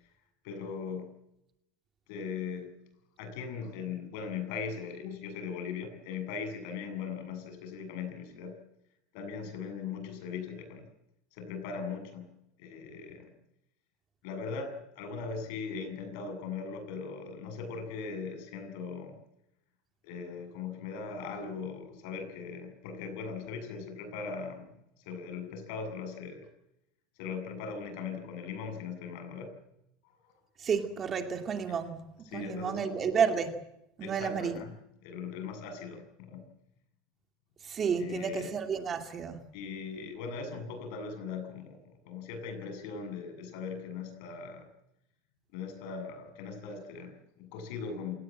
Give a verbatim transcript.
pero eh, aquí en, en, bueno, en mi país, eh, yo soy de Bolivia, en mi país y también, bueno, más específicamente en mi ciudad, también se vende mucho ceviche, te cuento. Se prepara mucho. Eh, la verdad, alguna vez sí he intentado comerlo, pero no sé por qué siento eh, como que me da algo saber que, porque bueno, el ceviche se prepara, se- el pescado se lo hace, se lo prepara únicamente con el limón, si no estoy mal, ¿no ve? Sí, correcto, es con limón. Sí, Con limón, entonces, el, el verde, no el exacto, amarillo. ajá, el, el más ácido, ¿no? Sí, tiene que Eh, ser bien ácido. y bueno, eso un poco tal vez me da como, como cierta impresión de, de saber que no está, no está, que no está este, cocido con,